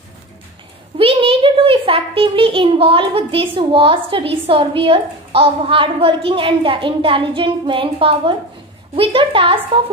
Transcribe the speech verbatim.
We needed to effectively involve this vast reservoir of hardworking and intelligent manpower with the task of